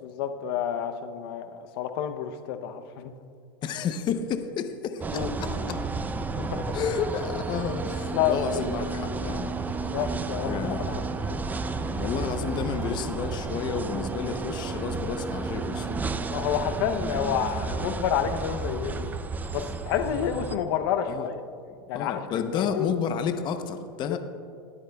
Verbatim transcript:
بالظبط بقى، عشان ما- سرطان البروستاتا عارف. لا لا لا عظيم، معاك حق. لا مش يعني والله العظيم دايما بيرسل بالك شويه، وبالنسبه لي اخش راس براس مع جاي اوسو. هو حرفيا هو مجبر عليك زي زي كده، بس تحس ان هي بس مبرره شويه يعني. عارف ده مجبر عليك اكتر، ده